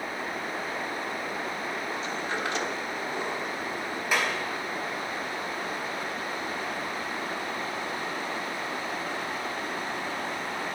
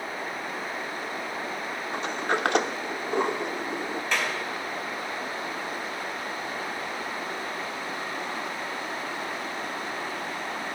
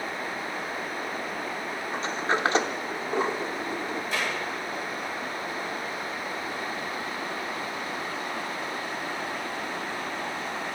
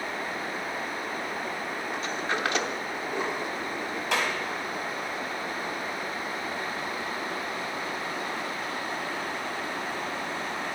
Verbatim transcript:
(no speech)